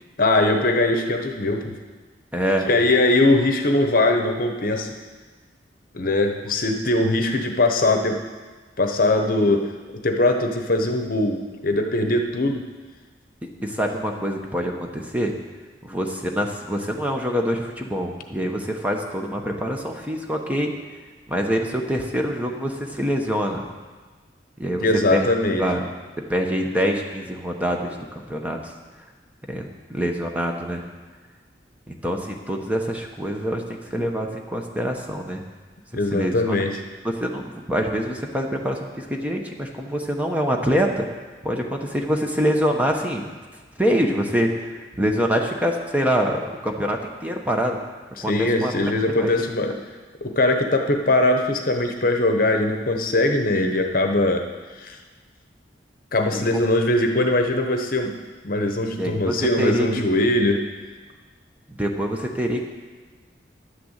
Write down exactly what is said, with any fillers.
Ah, eu pegaria os quinhentos mil, pô. Porque É, aí, aí o risco não vale, não compensa, né? Você tem o risco de passar, a tem- passar do, a temporada toda sem fazer um gol, e ainda perder tudo. e, e sabe uma coisa que pode acontecer? Você, nas, você não é um jogador de futebol, e aí você faz toda uma preparação física, ok, mas aí no seu terceiro jogo você se lesiona. E aí você perde, sei Exatamente. lá, você perde aí dez, quinze rodadas do campeonato é, lesionado, né? Então, assim, todas essas coisas elas têm que ser levadas em consideração, né? Você se lesiona, Exatamente. você não, às vezes você faz a preparação física direitinho, mas como você não é um atleta, pode acontecer de você se lesionar, assim, feio, de você lesionar de ficar, sei lá, o campeonato inteiro parado. Sim, Acontece com um às às vezes atleta acontece aí. uma... O cara que está preparado fisicamente para jogar, ele não consegue, né? Ele acaba, acaba se E, lesionando de vez em quando. Imagina você, uma lesão de e aí você tornozelo, uma lesão teria de que, joelho. depois você teria